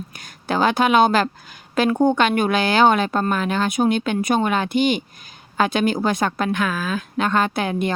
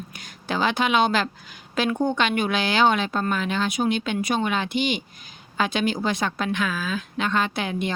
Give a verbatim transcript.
แต่ว่าถ้าเราแบบเป็นคู่กันอยู่แล้วอะไรประมาณนะคะช่วงนี้เป็นช่วงเวลาที่อาจจะมีอุปสรรคปัญหานะคะแต่เดี๋ยว